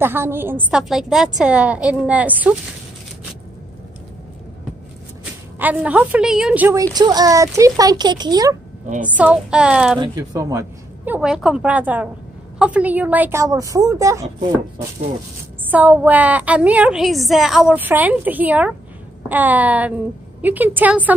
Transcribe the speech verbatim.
the honey and stuff like that uh, in uh, soup. And hopefully you enjoy two, uh, three pancake here. Okay. So um, thank you so much. You're welcome, brother. Hopefully you like our food. Of course, of course. So uh, Amir, he's uh, our friend here. Um, you can tell some.